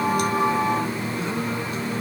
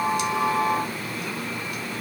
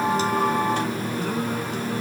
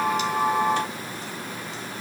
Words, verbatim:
(no speech)